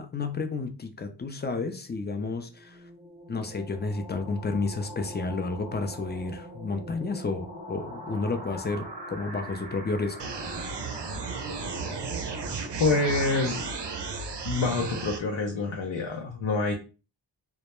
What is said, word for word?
Una preguntita, ¿tú sabes si, digamos, no sé, yo necesito algún permiso especial o algo para subir montañas o, o uno lo puede hacer como bajo su propio riesgo? Pues bajo tu propio riesgo en realidad. No hay